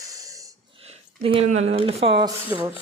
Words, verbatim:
ഇതിങ്ങനെ നല്ല നല്ല ഫാസ്റ്റ് പോട്ടെ.